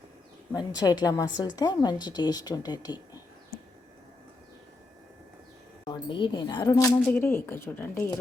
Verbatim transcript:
మంచిగా ఇట్లా మసులితే మంచి టేస్ట్ ఉంటుంది టీ. చూడండి నేను అరుణానందగిరి. ఇక చూడండి